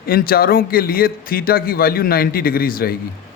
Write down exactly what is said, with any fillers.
इन चारों के लिए थीटा की वैल्यू नाइन्टी डिग्रीज़ रहेगी।